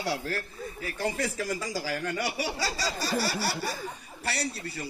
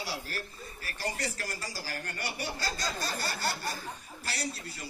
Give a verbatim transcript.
Kung face ka man tang to kaya nga no. Kayan kibisyon